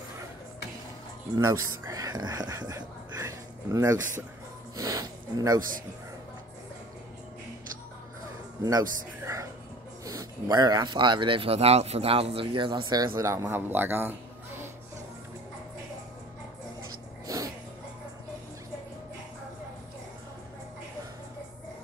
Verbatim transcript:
No, sir. No, sir. No, sir. No, sir. Wear I fly every day for, thousands, for thousands of years. I seriously don't have a black eye.